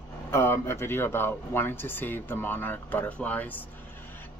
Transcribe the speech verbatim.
um, a video about wanting to save the monarch butterflies.